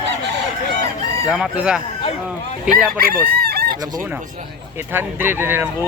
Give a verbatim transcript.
Salamat sa. Pila pa rin boss? Lambuho na. eight hundred na lambuho.